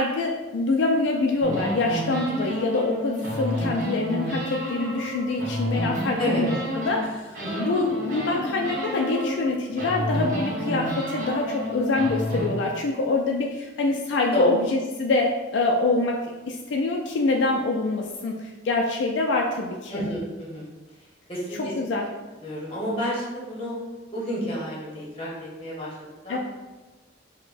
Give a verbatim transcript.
duyamıyorlar yaştan dolayı ya da o pozisyonu kendilerinin hak ettiğini düşündüğü için veya farklı bir noktada. Bundan kaynaklı da genç yöneticiler daha böyle kıyafete daha çok özen gösteriyorlar. Çünkü orada bir hani saygı objesi de e, olmak isteniyor ki neden olunmasın gerçeği de var tabii ki. Hı hı hı. Çok güzel. Ama ben şimdi bunu bugünkü halimle idrak etmeye başladım. Evet.